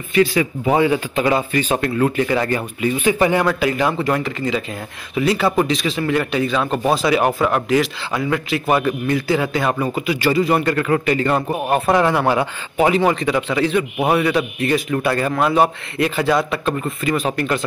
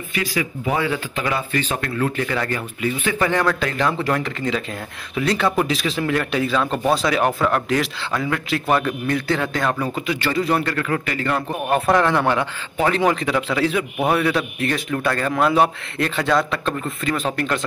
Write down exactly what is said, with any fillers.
फिर से बहुत ज़्यादा तगड़ा फ्री शॉपिंग लूट लेकर आ गया हूँ प्लीज़। उससे पहले हमारे टेलीग्राम को ज्वाइन करके नहीं रखे हैं तो लिंक आपको डिस्क्रिप्शन में मिलेगा। टेलीग्राम को बहुत सारे ऑफर अपडेट्स अनलिमिटेड ट्रिक वाग मिलते रहते हैं आप लोगों को, तो जरूर ज्वाइन करके रखो टेलीग्राम को। ऑफर आ रहा है हमारा पॉलीमॉल की तरफ से, इस बार बहुत ज़्यादा बिगेस्ट लूट आ गया है। मान लो आप एक हज़ार तक का बिल्कुल फ्री में शॉपिंग कर सकते